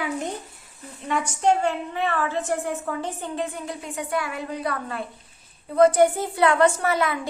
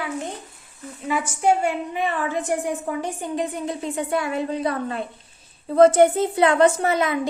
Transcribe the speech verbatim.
అండి, నచ్చితే వెంటనే ఆర్డర్ చేసేసుకోండి. సింగిల్ సింగిల్ పీసెస్ అవైలబుల్గా ఉన్నాయి. ఇవి వచ్చేసి ఫ్లవర్స్ మాల అండి.